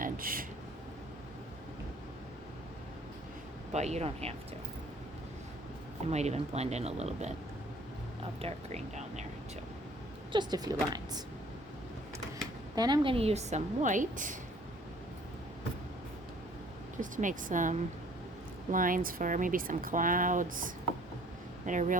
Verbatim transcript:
edge. But you don't have to. I might even blend in a little bit of dark green down there too. Just a few lines. Then I'm going to use some white just to make some lines for maybe some clouds that are real